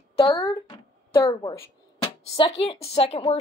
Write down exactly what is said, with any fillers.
Third, third worst. Second, second worst.